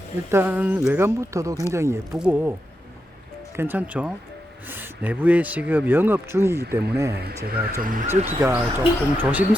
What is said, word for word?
일단 외관부터도 굉장히 예쁘고 괜찮죠. 내부에 지금 영업 중이기 때문에 제가 좀 찍기가 조금 조심